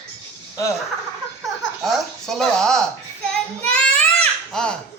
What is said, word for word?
சொல்லவா?